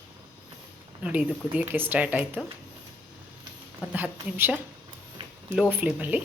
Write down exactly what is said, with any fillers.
ನೋಡಿ ಇದು ಕುದಿಯೋಕ್ಕೆ ಸ್ಟಾರ್ಟ್ ಆಯಿತು. ಒಂದು ಹತ್ತು ನಿಮಿಷ ಲೋ ಫ್ಲೇಮಲ್ಲಿ